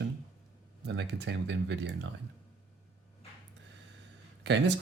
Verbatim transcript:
than they contain within video nine. Okay, in this